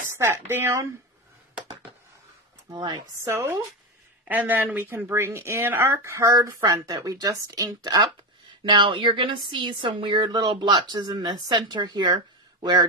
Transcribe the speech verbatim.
press that down like so. And then we can bring in our card front that we just inked up. Now you're going to see some weird little blotches in the center here where